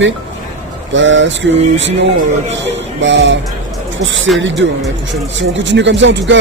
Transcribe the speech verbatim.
Parce que sinon, euh, bah, je pense que c'est la Ligue deux hein, la prochaine. Si on continue comme ça, en tout cas.